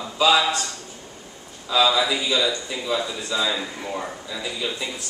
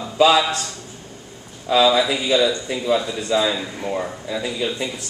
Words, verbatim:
But um, I think you got to think about the design more, and I think you got to think of